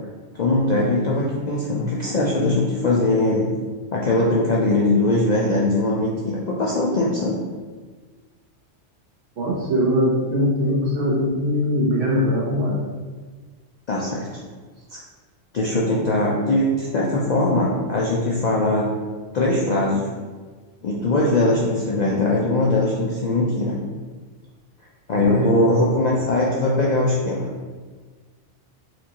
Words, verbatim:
Tô no tédio e tava aqui pensando, o que que você acha da gente fazer aquela brincadeira de duas verdades e uma mentira? Pra passar o tempo, sabe? Pode ser, mas eu não sei, você vai ter que me, me relembrar como é. Tá certo. Deixa eu tentar. De, de certa forma, a gente fala três frases e duas delas têm que ser verdade e uma delas tem que ser mentira. Aí eu vou, eu vou começar e tu vai pegar o esquema.